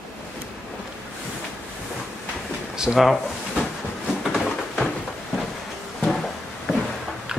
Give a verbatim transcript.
So now